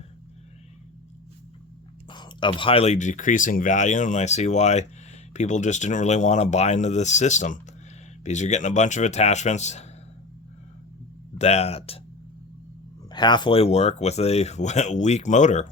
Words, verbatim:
of highly decreasing value, and I see why people just didn't really want to buy into this system, because you're getting a bunch of attachments that halfway work with a weak motor.